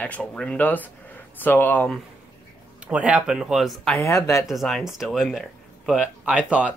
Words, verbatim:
actual rim does. So um, what happened was I had that design still in there, but I thought